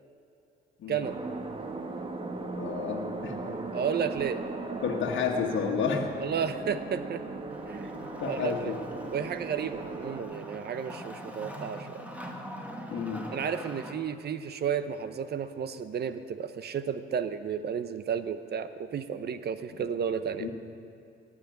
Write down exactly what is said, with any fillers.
كندا. آه. اقول لك ليه. كنت حاسس والله. والله. اقول لك ليه. وهي حاجه غريبه عموما، يعني حاجه مش مش متوقعه شويه. مم. انا عارف ان في في في شويه محافظات هنا في مصر الدنيا بتبقى في الشتاء بالتلج، بيبقى ننزل تلج وبتاع، وفي في امريكا وفي في كذا دوله تانية.